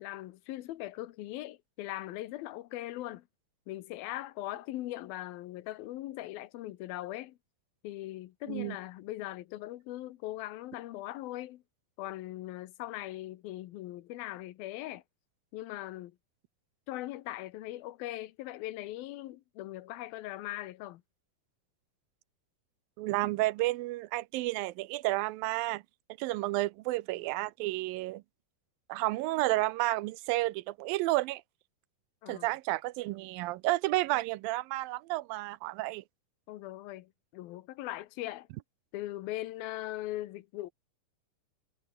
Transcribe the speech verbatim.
làm xuyên suốt về cơ khí ấy, thì làm ở đây rất là ok luôn. Mình sẽ có kinh nghiệm và người ta cũng dạy lại cho mình từ đầu ấy. Thì tất nhiên ừ. là bây giờ thì tôi vẫn cứ cố gắng gắn bó thôi. Còn sau này thì, thì thế nào thì thế. Nhưng mà cho đến hiện tại thì tôi thấy ok. Thế vậy bên đấy đồng nghiệp có hay có drama gì không? Làm về bên i tê này thì ít drama. Nói chung là mọi người cũng vui vẻ. Thì hóng drama của bên sale thì nó cũng ít luôn ấy. Thực ra cũng chả có gì nhiều. Ơ, thế bây vào nhiều drama lắm đâu mà hỏi vậy. Ôi rồi, đủ các loại chuyện. Từ bên uh, dịch vụ